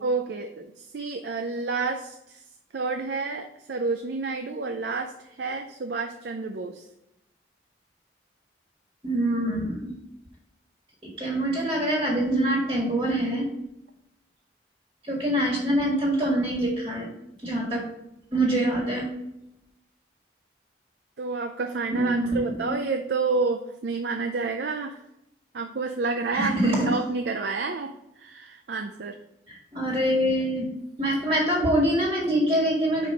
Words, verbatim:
Okay, सी last third है सरोजनी नायडू और last है सुभाष चंद्र बोस। हम्म, ठीक है, मुझे लग रहा है रविंद्रनाथ टैगोर है, क्योंकि नेशनल एंथम तो उन्होंने ही लिखा है जहाँ तक मुझे याद है। तो आपका फाइनल आंसर बताओ, ये तो नहीं माना जाएगा, आपको बस लग रहा है, आपने लॉक नहीं करवाया है आंसर। अरे मैं मैं तो बोली ना, मैं जीके वीके में